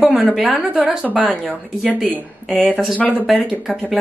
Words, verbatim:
Επόμενο πλάνο τώρα στο μπάνιο. Γιατί? Ε, θα σας βάλω εδώ πέρα και κάποια πλάνα